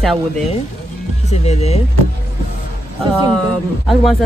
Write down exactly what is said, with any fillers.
下午的，谢谢姐姐。嗯，啊，我马上。